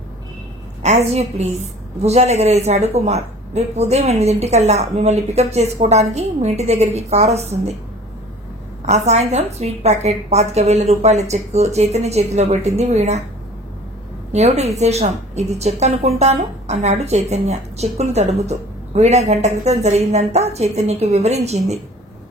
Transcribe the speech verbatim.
As you please భుజాలు ఎగరేశాడు కుమార్. రేపు ఉదయం ఎనిమిదింటికల్లా మిమ్మల్ని పికప్ చేసుకోవడానికి మీ ఇంటి దగ్గరికి కారు వస్తుంది. ఆ సాయంత్రం స్వీట్ ప్యాకెట్, పాతిక వేల రూపాయల చెక్ చైతన్య చేతిలో పెట్టింది వీణ. ఏమిటి విశేషం? ఇది చెక్ అనుకుంటాను అన్నాడు చైతన్య చెక్కులు తడుముతూ. వీణ గంట క్రితం జరిగిందంతా చైతన్యకి వివరించింది.